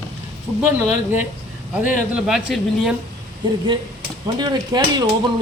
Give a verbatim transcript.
Football நல்லா இருக்குங்க. அதே நேரத்தில் பேக் சைடு பில்லியன் இருக்குது. வண்டியோட கேரியர் ஓப்பன்